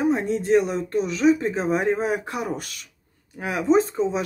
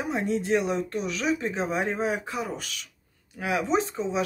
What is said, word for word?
Они делают тоже, приговаривая «хорош». Войско уважает.